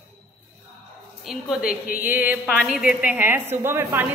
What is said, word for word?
इनको देखिए, ये पानी देते हैं, सुबह में पानी